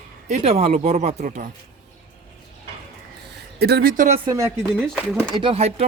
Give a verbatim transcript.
এটা ভালো বড় পাত্রটা, এটার ভিতরে সেম একই জিনিস। দেখুন এটার হাইটটা